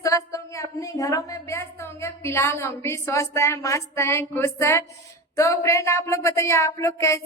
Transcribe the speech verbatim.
स्वस्थ होंगे, अपने घरों में व्यस्त होंगे। फिलहाल हम भी स्वस्थ हैं, मस्त हैं, खुश हैं। तो फ्रेंड आप लोग बताइए, आप लोग कैसे